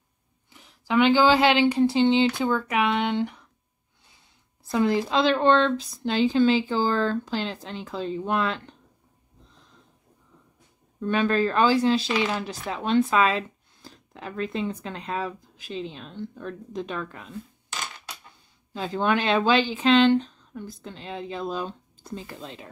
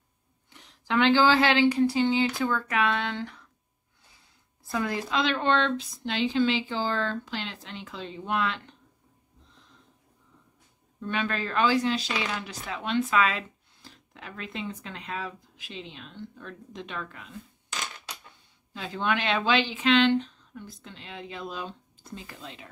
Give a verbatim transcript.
So I'm going to go ahead and continue to work on some of these other orbs. Now you can make your planets any color you want. Remember, you're always going to shade on just that one side that everything's going to have shading on, or the dark on. Now if you want to add white, you can. I'm just going to add yellow to make it lighter.